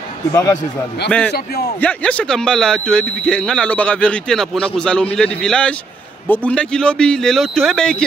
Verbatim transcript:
Mais il y a chaque mbala to ebi que ngana lo ba vérité na pona kozala au milieu du village bobunda kilobi lelo to ebe